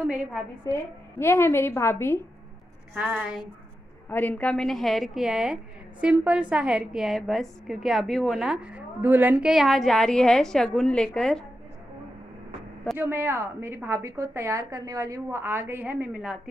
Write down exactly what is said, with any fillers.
तो मेरी भाभी से, ये है मेरी भाभी, हाय। और इनका मैंने हेयर किया है, सिंपल सा हेयर किया है बस, क्योंकि अभी वो ना दुल्हन के यहाँ जा रही है शगुन लेकर। तो जो मैं मेरी भाभी को तैयार करने वाली हूँ वो आ गई है, मैं मिलाती